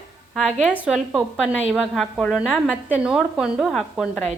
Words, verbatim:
ಹಾಗೆ ಸ್ವಲ್ಪ ಉಪ್ಪನ್ನು ಇವಾಗ ಹಾಕ್ಕೊಳ್ಳೋಣ, ಮತ್ತು ನೋಡಿಕೊಂಡು ಹಾಕ್ಕೊಂಡ್ರೆ